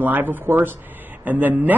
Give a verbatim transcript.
live, of course, and then next